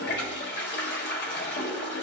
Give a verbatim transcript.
(no speech)